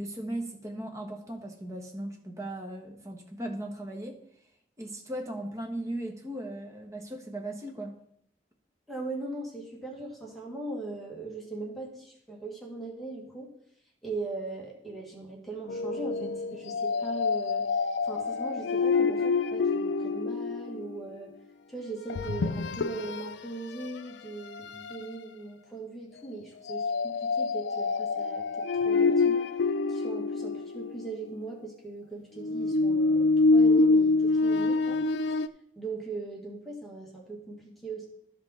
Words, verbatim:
Le sommeil, c'est tellement important parce que bah, sinon, tu peux pas, enfin, tu peux pas bien travailler. Et si toi, t'es en plein milieu et tout, euh, bah, sûr que c'est pas facile, quoi. Ah ouais, non, non, c'est super dur, sincèrement. Euh, je sais même pas si je vais réussir mon année, du coup. Et, euh, et ben, j'aimerais tellement changer, en fait. Je sais pas... euh, Enfin, sincèrement, je sais pas comment faire pour pas qu'ils me prennent mal ou... euh, Tu vois, j'essaie de un peu euh, m'imposer, de donner mon point de vue et tout, mais je trouve ça aussi compliqué d'être face à peut-être trois garçons qui sont en plus un tout petit peu plus âgés que moi, parce que, comme je t'ai dit, ils sont en troisième et quatrième année, je crois. Donc, euh, donc ouais, c'est un, c'est un peu compliqué aussi.